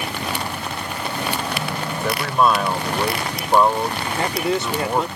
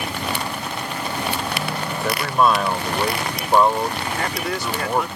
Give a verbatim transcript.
Every mile, the way she followed, after this, we had